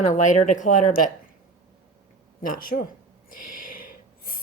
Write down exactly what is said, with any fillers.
kind of lighter declutter, but not sure.